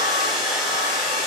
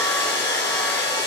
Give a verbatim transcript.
(no speech)